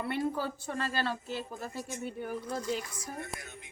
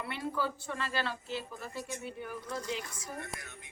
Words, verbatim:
Comment করছো না কেন, কে কোথা থেকে ভিডিওগুলো দেখছো?